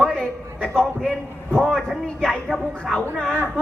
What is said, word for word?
เด็กแต่กองเพลงพ่อฉันนี่ใหญ่เท่าภูเขานะ